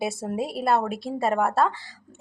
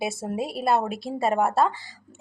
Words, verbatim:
పెట్టేస్తుంది. ఇలా ఉడికిన తర్వాత